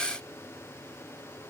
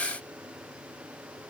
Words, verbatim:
(no speech)